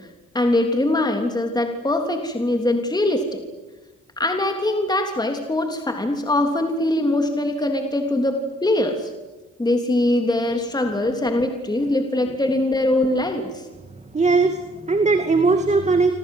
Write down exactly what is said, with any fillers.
And it reminds us that perfection isn't realistic. And I think that's why sports fans often feel emotionally connected to the players. They see their struggles and victories reflected in their own lives. Yes, and that emotional connection